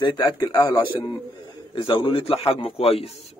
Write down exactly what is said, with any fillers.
ازاي تاكل اهله عشان الزغلول يطلع حجمه كويس.